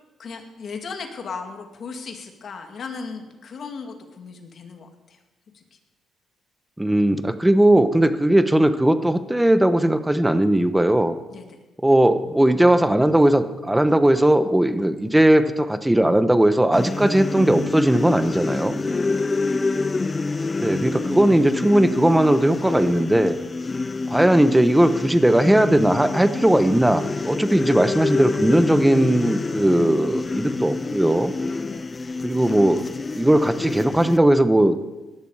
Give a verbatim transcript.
그냥 예전의 그 마음으로 볼 수 있을까?'이라는 그런 것도 고민이 좀 되는 것 같아요 솔직히. 음. 아 그리고 근데 그게 저는 그것도 헛되다고 생각하진 않는 이유가요. 네네. 어 뭐 이제 와서 안 한다고 해서 안 한다고 해서 뭐 이 그 이제부터 같이 일을 안 한다고 해서 아직까지 했던 게 없어지는 건 아니잖아요. 네. 그러니까 그거는 인제 충분히 그것만으로도 효과가 있는데 과연 인제 '이걸 굳이 내가 해야 되나? 하 할 필요가 있나?' 어차피 인제 말씀하신 대로 금전적인 그 이득도 없고요. 그리고 뭐 이걸 같이 계속 하신다고 해서 뭐